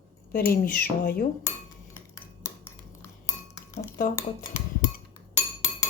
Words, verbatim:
перемішаю. Отак от.